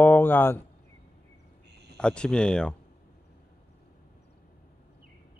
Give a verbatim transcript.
조용한 아침이에요.